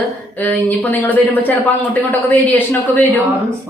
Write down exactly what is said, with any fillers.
ഇനിയിപ്പോ നിങ്ങൾ വരുമ്പോ ചിലപ്പോ അങ്ങോട്ടും ഇങ്ങോട്ടൊക്കെ വേരിയേഷൻ ഒക്കെ വരും.